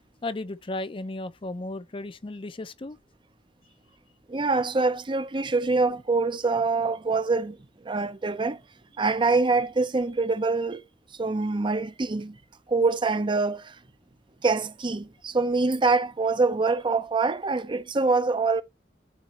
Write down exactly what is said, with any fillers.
Uh, did you try any of our more traditional dishes too? Yeah, so absolutely, sushi, of course, uh, was a uh, divine, and I had this incredible so multi course and uh, casky so meal that was a work of art, and it was all.